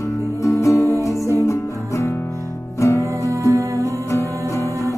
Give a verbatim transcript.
(no speech)